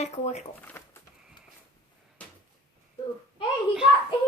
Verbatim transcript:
Wickle, wickle. Hey, he got... He